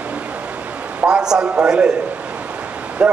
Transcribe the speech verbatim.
पांच साल पहले